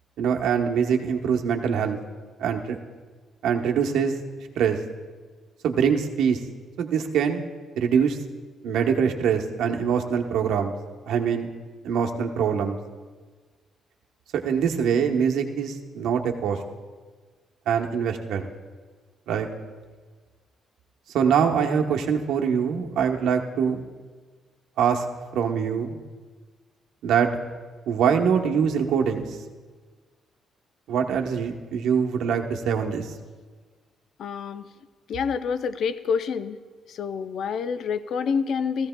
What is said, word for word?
you know, and music improves mental health and re- and reduces stress, so brings peace. So this can reduce medical stress and emotional programs, I mean emotional problems. So in this way, music is not a cost, an investment, right? So now I have a question for you. I would like to ask from you that why not use recordings? What else you, you would like to say on this? Um, yeah, that was a great question. So while recording can be